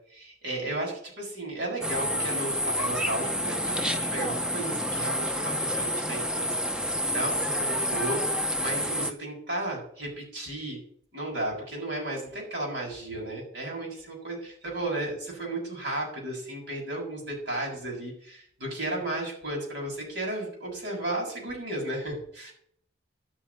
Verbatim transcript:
É, eu acho que, tipo assim, é legal porque é no espaço local, né? Então você pega coisas que realmente não funcionam sempre. Dá pra você fazer de novo, mas se você tentar repetir, não dá, porque não é mais até aquela magia, né? É realmente assim, uma coisa. Você falou, né? Você foi muito rápido, assim, perdeu alguns detalhes ali do que era mágico antes pra você, que era observar as figurinhas, né?